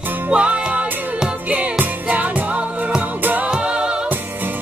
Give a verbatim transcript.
Why are you looking down on the road?